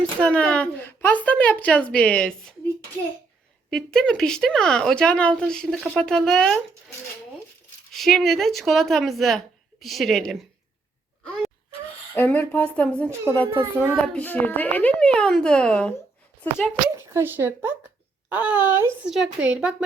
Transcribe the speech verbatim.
sana. Pasta mı yapacağız biz? Bitti. Bitti mi? Pişti mi? Ocağın altını şimdi kapatalım. Evet. Şimdi de çikolatamızı pişirelim. Ömür pastamızın çikolatasını da pişirdi. Elim mi yandı? Sıcak değil ki kaşık. Bak. Aa, hiç sıcak değil. Bak.